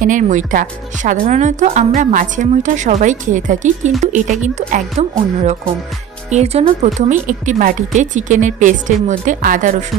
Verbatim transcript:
চিকেনের মুইঠা। সাধারণত আমরা মাছের মুইঠা সবাই খেয়ে থাকি, কিন্তু এটা কিন্তু একদম অন্যরকম। এর জন্য প্রথমেই একটি বাটিতে চিকেনের পেস্টের মধ্যে আদা রসুন